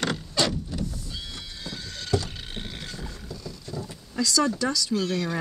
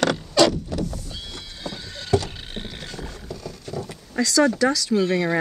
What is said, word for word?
I saw dust moving around.